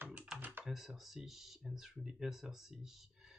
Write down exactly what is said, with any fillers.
through the S R C and through the S R C